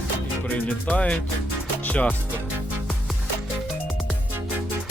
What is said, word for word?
і прилітають часто.